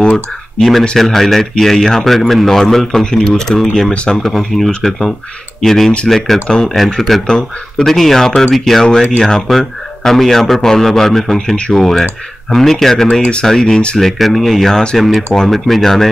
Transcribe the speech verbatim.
और ये मैंने सेल हाईलाइट किया है। यहाँ पर अगर मैं नॉर्मल फंक्शन यूज करूँ, ये मैं सम का फंक्शन यूज करता हूँ, ये रेंज सिलेक्ट करता हूँ, एंटर करता हूँ, तो देखिए यहाँ पर अभी क्या हुआ है कि यहाँ पर हमें यहाँ पर फॉर्मूला बार में फंक्शन शो हो रहा है। हमने क्या करना है, ये सारी रेंज सिलेक्ट करनी है, यहाँ से हमने फॉर्मेट में जाना है,